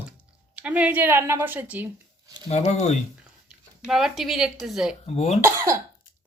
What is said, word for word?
আমি এই যে রান্না বসাচ্ছি। বাবা কই? বাবা টিভি দেখতেছে। বোন